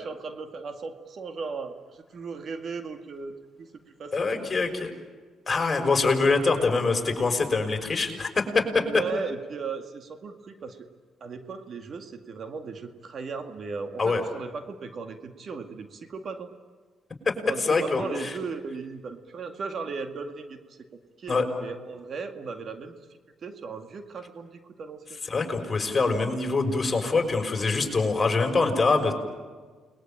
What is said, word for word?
Je suis en train de le faire à cent pour cent, genre, j'ai toujours rêvé, donc euh, du coup, c'est plus facile. Ok, ok. Ah ouais, bon, sur émulateur, t'as même, c'était coincé, t'as même les triches. Ouais, et puis euh, c'est surtout le truc parce que à l'époque, les jeux, c'était vraiment des jeux de tryhard, mais euh, Ah en fait, ouais, on se rendait pas compte, mais quand on était petits, on était des psychopathes. Hein. Enfin, c'est vrai littéralement, les qu'on. jeux, ils valent plus rien. Tu vois, genre les Elden Ring et tout, c'est compliqué, Ouais. mais en vrai, on avait la même difficulté sur un vieux Crash Bandicoot à l'ancienne. C'est vrai qu'on pouvait se faire le même niveau deux cents fois, puis on le faisait juste, on rageait même pas, on était ah, bah,